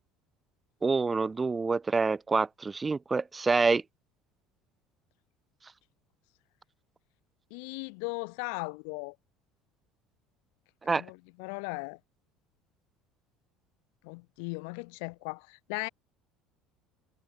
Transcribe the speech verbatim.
uno, due, tre, quattro, cinque, sei. Idosauro. Che Eh, cavolo di parola è? Oddio, ma che c'è qua? La